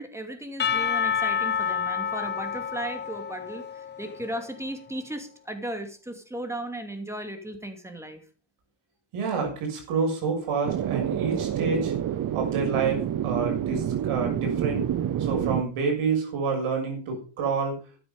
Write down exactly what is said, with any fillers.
Everything is new and exciting for them. And for a butterfly to a puddle, their curiosity teaches adults to slow down and enjoy little things in life. Yeah, kids grow so fast, and each stage of their life uh, is uh, different. So, from babies who are learning to crawl